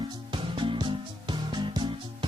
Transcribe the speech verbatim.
(no speech)